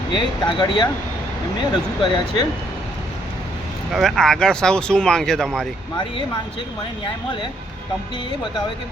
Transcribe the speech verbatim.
એ કાગળિયા એમને રજૂ કર્યા છે. હવે આગળ સાવ શું માંગ છે તમારી? મારી એ માંગ છે કે મને ન્યાય મળે. કંપની એ બતાવે કે